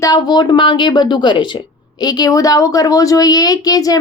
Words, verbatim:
એકતા vote માંગે બધું કરે છે. એક એવો દાવો કરવો જોઈએ કે જેમ